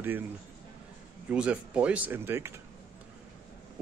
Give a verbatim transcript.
den Joseph Beuys entdeckt.